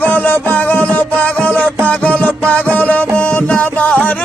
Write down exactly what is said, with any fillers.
পাগল পাগল পাগল পাগল পাগল মন আমার